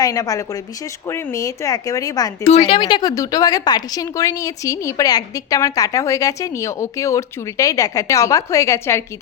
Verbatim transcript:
চাই না ভালো করে, বিশেষ করে মেয়ে তো একেবারেই বাঁধতে চায় না। চুলটা আমি দেখো দুটো ভাগে পার্টিশন করে নিয়েছি, নিয়ে পরে একদিকটা আমার কাটা হয়ে গেছে, নিয়ে ওকে ওর চুলটাই দেখাতে অবাক হয়ে গেছে আর কি।